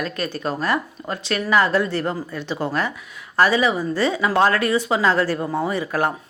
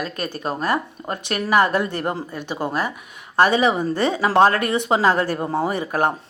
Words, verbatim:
விளக்கு ஏற்றிக்கோங்க. ஒரு சின்ன அகல் தீபம் எடுத்துக்கோங்க. அதில் வந்து நம்ம ஆல்ரெடி யூஸ் பண்ண அகல் தீபமாகவும் இருக்கலாம்.